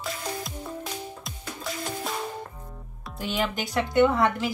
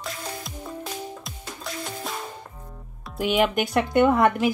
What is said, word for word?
तो ये आप देख सकते हो हाथ में